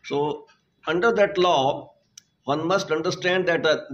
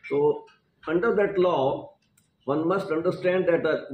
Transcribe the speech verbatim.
So under that law, one must understand that uh,